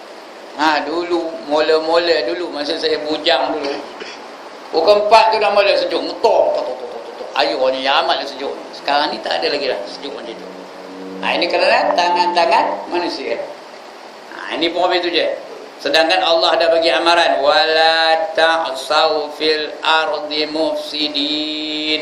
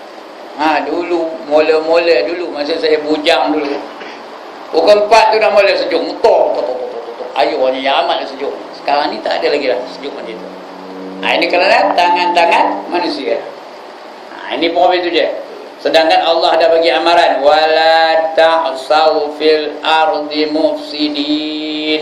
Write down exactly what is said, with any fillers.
Ha, dulu, mula-mula dulu, masa saya bujang dulu. Pukul empat tu dah mula sejuk. Tok, tok, tok, tok, tok. Ayuh ni amat sejuk. Sekarang ni tak ada lagi lah sejuk macam tu. Ha, ini kerana tangan-tangan manusia. Ha, ini pun itu je. Sedangkan Allah dah bagi amaran. Wala ta'saw fil ardi mufsidin.